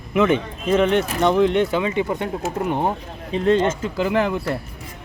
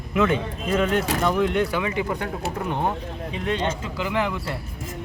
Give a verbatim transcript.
ನೋಡಿ ಇದರಲ್ಲಿ ನಾವು ಇಲ್ಲಿ ಸೆವೆಂಟಿ ಪರ್ಸೆಂಟ್ ಕೊಟ್ಟರು ಇಲ್ಲಿ ಎಷ್ಟು ಕಡಿಮೆ ಆಗುತ್ತೆ.